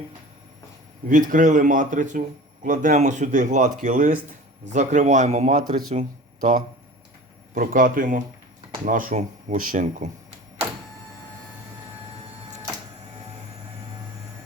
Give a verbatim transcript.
відкрили матрицю, кладемо сюди гладкий лист, закриваємо матрицю та прокатуємо нашу вощинку.